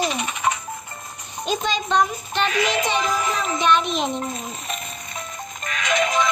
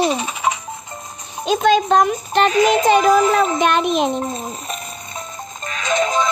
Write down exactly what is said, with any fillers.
If I bump, that means I don't have daddy anymore.